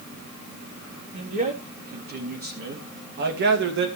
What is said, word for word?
And yet, continued Smith, I gather that